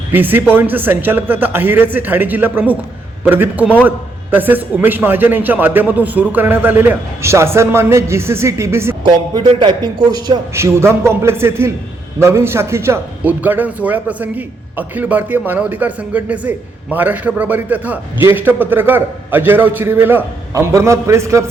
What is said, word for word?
PC पॉइंटचे संचालक तथा अहिरेचे ठाणे जिल्हा प्रमुख प्रदीप कुमावत तसेच उमेश महाजन यांच्या माध्यमातून सुरू करण्यात आलेल्या शासन मान्य जीसीसी टीबीसी कॉम्प्युटर टायपिंग कोर्सच्या शिवधाम कॉम्प्लेक्स येथील नवीन शाखेच्या उद्घाटन सोहळ्याप्रसंगी अखिल भारतीय मानवाधिकार संघटनेचे महाराष्ट्र प्रभारी तथा ज्येष्ठ पत्रकार अजयराव चिरिवेला, अंबरनाथ प्रेस क्लब